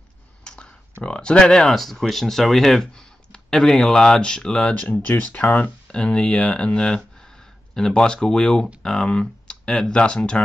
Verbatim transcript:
Right, so that, that answers the question. So we have, if we're getting a large, large induced current in the uh, in the in the bicycle wheel, um, it thus in turn